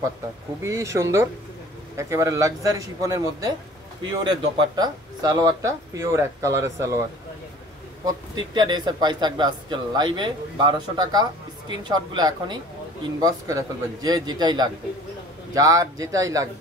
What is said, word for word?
দোপাট্টা খুবই সুন্দর, একেবারে লাক্সারি শিফনের মধ্যে পিওরের দোপাট্টা, সালোয়ারটা পিওর এক কালারের সালোয়ার। প্রত্যেকটা ড্রেসের প্রাইস থাকবে আজকে লাইভে বারোশো টাকা। স্ক্রিনশটগুলো এখনই ইনবক্স করে ফেলবেন, যে যেটাই লাগবে, যার যেটাই লাগবে।